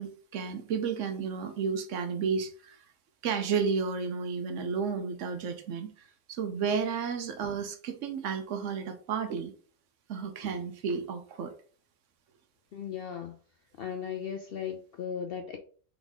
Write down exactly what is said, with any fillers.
can people can you know use cannabis casually or you know even alone without judgment. So whereas uh, skipping alcohol at a party uh, can feel awkward. Yeah, and I guess like uh, that